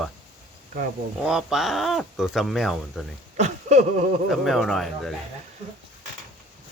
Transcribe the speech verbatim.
ครับผมอ๋อป้าตัวซ้ำแมวตัวนี้ซ้ำแมวหน่อยตัวนี้